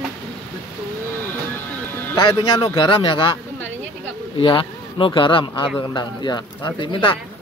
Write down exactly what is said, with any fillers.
Kak, itunya no garam ya, Kak? Kembalinya tiga puluh. Iya, no garam atau kendang. Ya, nanti minta